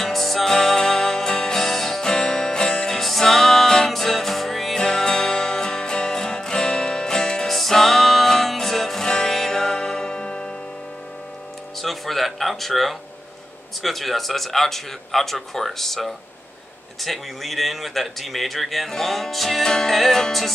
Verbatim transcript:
songs, these songs of freedom, the songs of freedom. So for that outro, let's go through that. So that's the outro, outro chorus. So it take, we lead in with that D major again. Won't you help to